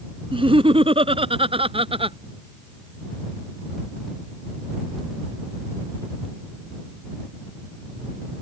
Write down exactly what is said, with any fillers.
(no speech)